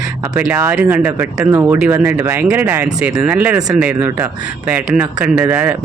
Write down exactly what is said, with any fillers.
അപ്പോൾ എല്ലാവരും കണ്ടോ പെട്ടെന്ന് ഓടി വന്നിട്ട് ഭയങ്കര ഡാൻസ് ചെയ്തു, നല്ല രസമുണ്ടായിരുന്നു കേട്ടോ. അപ്പോൾ ഏട്ടനൊക്കെ ഉണ്ട്,